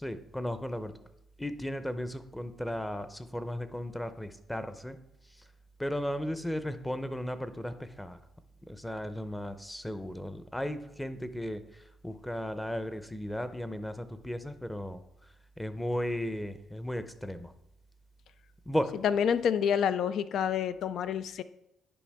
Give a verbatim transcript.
Sí, conozco la Vertucas. Y tiene también sus, contra, sus formas de contrarrestarse, pero normalmente se responde con una apertura espejada. O sea, es lo más seguro. Hay gente que busca la agresividad y amenaza tus piezas, pero es muy, es muy extremo. Sí, Bueno, también entendía la lógica de tomar el set.